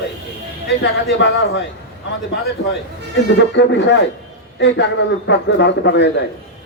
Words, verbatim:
এই টাকা দিয়ে বাজার হয়, আমাদের বাজেট হয়, কিন্তু দুঃখের বিষয় এই টাকাটা লুটপাট করে ভারতে পাঠানো যায়।